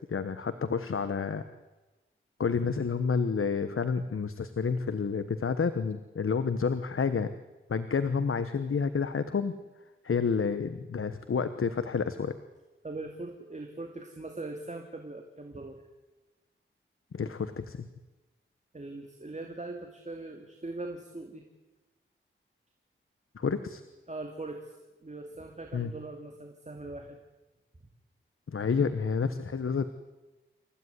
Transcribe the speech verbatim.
يعني حتى أخش على كل الناس اللي هم اللي فعلا المستثمرين في البتاع ده، اللي هو بالنسبة لهم حاجة مجانا هم عايشين بيها كده حياتهم، هي اللي ده وقت فتح الأسواق. طب الفورت الفورتكس مثلا السهم كام بيبقى بكام دولار؟ ايه الفورتكس دي؟ ال- اللي هي البتاعة اللي انت بتشتري بتشتري بيها من السوق دي. فوركس. اه الفوركس بيبقى السهم فيها كام مم. دولار مثلا السهم الواحد؟ ما هي ما هي نفس الحته.